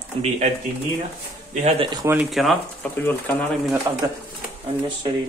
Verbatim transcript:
بالدنينة. لهذا إخواني الكرام تطوير الكناري من الأفضل أن نشتري